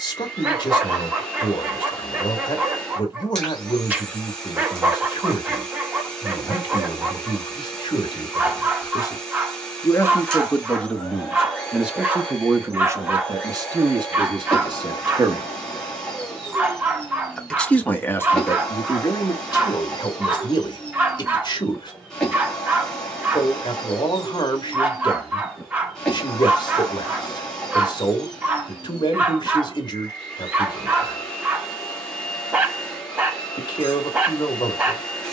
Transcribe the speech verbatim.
struck me just now, you are Mister Underdog, that what you are not willing to do for your own security, you might be willing to do for the security of our democracy. You asked me for a good budget of news, and especially for more information about that mysterious business with the sanitarium. Excuse my asking, but you can very materially help Miss Neely, if you choose. So, after all the harm she has done, she rests at last, and so the two men whom she has injured have forgiven her. The care of a female relative